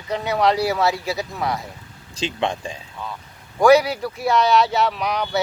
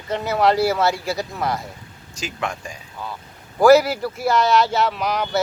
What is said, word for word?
करने वाली हमारी जगत माँ है। ठीक बात है। हाँ, कोई भी दुखी आया जा माँ